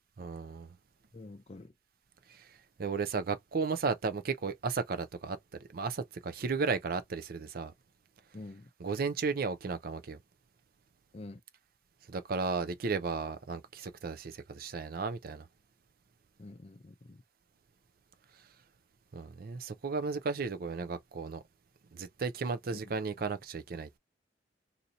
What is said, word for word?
ああ、わかる。で俺さ学校もさ多分結構朝からとかあったり、まあ朝っていうか昼ぐらいからあったりするでさ、うん。午前中には起きなあかんわけよ。うん。そうだからできればなんか規則正しい生活したいなみたいな。うん。うん。まあね、そこが難しいところよね、学校の。絶対決まった時間に行かなくちゃいけない。